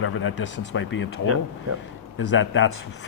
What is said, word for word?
whatever that distance might be in total, yep. Yep. is that that's